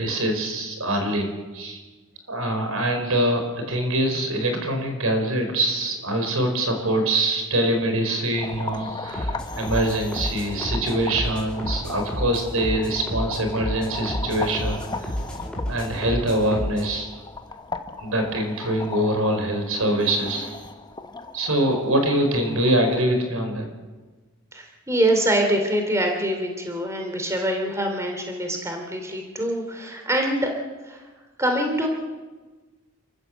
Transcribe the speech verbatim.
devices early. Uh, and uh, the thing is, electronic gadgets also supports telemedicine, uh, emergency situations. Of course, they response emergency situation and health awareness that improving overall health services. So, what do you think? Do you agree with me on that? Yes, I definitely agree with you, and whichever you have mentioned is completely true. And coming to